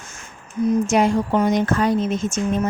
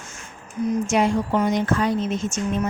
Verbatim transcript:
যাই হোক, কোনোদিন খাইনি, দেখি চিংড়ি মাছ